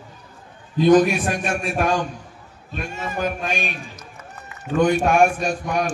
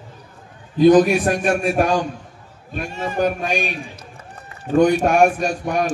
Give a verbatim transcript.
योगी शंकर नेताम, रंग number nine, Rohitas Gajpal.